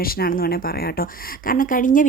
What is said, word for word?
ആണെന്ന് വേണേൽ പറയാം കേട്ടോ. കാരണം കഴിഞ്ഞ